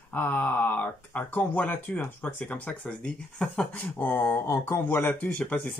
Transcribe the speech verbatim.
à, à Camp-Voie-Lattu, hein, je crois que c'est comme ça que ça se dit, en, en Camp-Voie-Lattu, je sais pas si